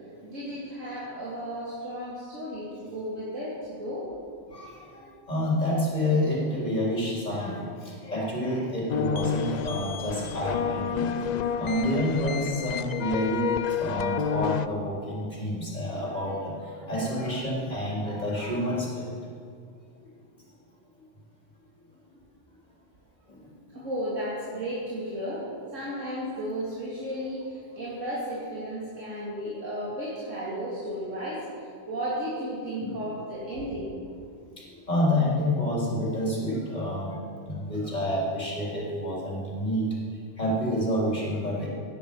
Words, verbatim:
Did it have a strong story to go with it, though? Uh, that's where it really shine. Actually, it wasn't uh, just eye candy. Uh, there were some really uh, thought-provoking themes uh, about isolation and the human spirit. Oh, that's great to hear. Sometimes those visually impressive films can be a bit shallow story-wise. What did you think of the ending? Uh, the ending was bittersweet, uh, which I appreciated. It wasn't neat, happy resolution, but